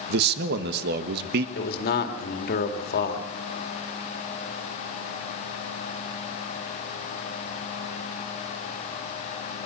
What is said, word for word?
The snow on this log was beat. It was not an endurable thought.